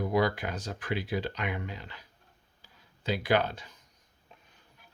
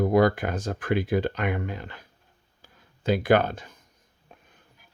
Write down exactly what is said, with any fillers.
work as a pretty good Iron Man. Thank God.